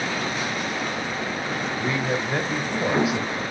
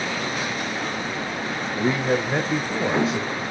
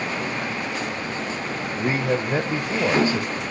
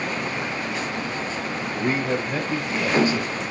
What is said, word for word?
We have met before.